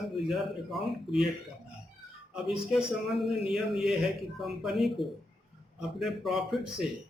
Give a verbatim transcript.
Reserve account create करना है। अब इसके संबंध में नियम ये है कि कंपनी को अपने प्रॉफिट से